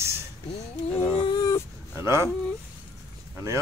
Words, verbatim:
Ano? Ano? Ano yun?